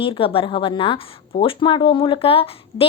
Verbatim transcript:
ದೀರ್ಘ ಬರಹವನ್ನು ಪೋಸ್ಟ್ ಮಾಡುವ ಮೂಲಕ